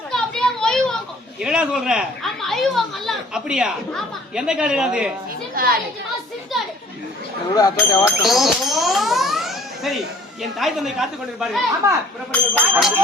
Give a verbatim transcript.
அப்படியே ஓய்வாங்க. என்னடா சொல்ற? ஆமா ஓய்வாங்க அல்ல. அப்படியே? ஆமா. எந்த காடு அது? சிங்காடு. சிங்காடு. என்னடா அத்த வார்த்தை. சரி, என் தாய் தந்தை காத்து கொண்டிருப்பார்கள். ஆமா, புறப்படுங்கள்.